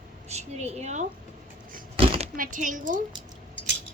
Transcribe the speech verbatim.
material.